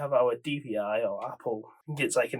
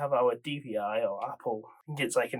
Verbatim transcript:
have our D V I or Apple. I think it's like an